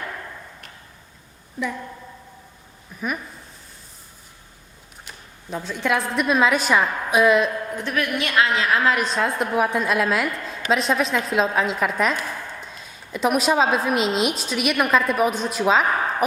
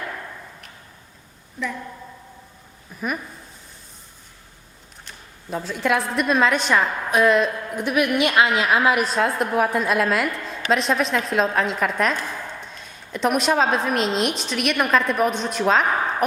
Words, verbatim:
B. Mhm. Dobrze, i teraz gdyby Marysia, yy, gdyby nie Ania, a Marysia zdobyła ten element, Marysia, weź na chwilę od Ani kartę, to musiałaby wymienić, czyli jedną kartę by odrzuciła,